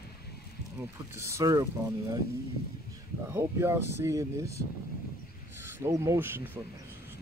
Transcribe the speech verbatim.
I'm gonna put the syrup on it. I, I hope y'all seeing this slow motion for me.